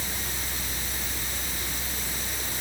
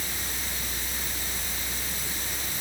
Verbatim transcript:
(no speech)